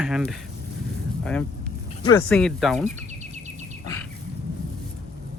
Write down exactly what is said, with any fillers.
and I am pressing it down.